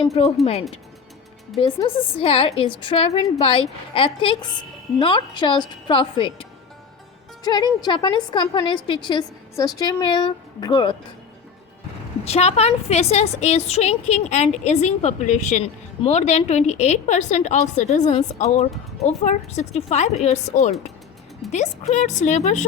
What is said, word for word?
improvement. Business here is driven by ethics, not just profit. Studying Japanese companies teaches sustainable growth. Japan faces a shrinking and aging population. More than twenty-eight percent of citizens are over sixty-five years old. This creates labor